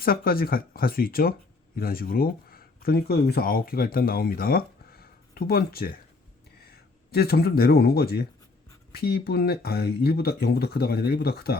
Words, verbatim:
십사까지 갈 수 있죠. 이런 식으로. 그러니까 여기서 아홉 개가 일단 나옵니다. 두 번째, 이제 점점 내려오는 거지. P분의 아 일보다 영보다 크다가 아니라 일보다 크다.